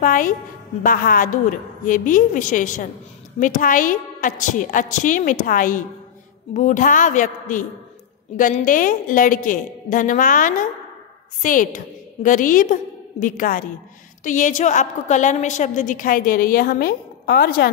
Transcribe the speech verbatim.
भाई बहादुर, ये भी विशेषण। मिठाई अच्छी, अच्छी मिठाई। बूढ़ा व्यक्ति, गंदे लड़के, धनवान सेठ, गरीब भिखारी। तो ये जो आपको कलर में शब्द दिखाई दे रही है, हमें और जान